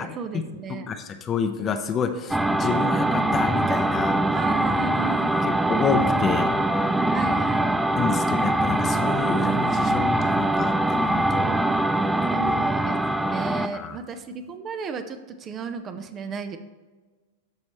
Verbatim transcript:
そうですに特ね。化した教育がすごい、自分は良かったみたいな、結構多くて、はい。なんですけど、やっぱなんかそういう裏の事情もあるのかってなると、そうですね。またシリコンバレーはちょっと違うのかもしれないで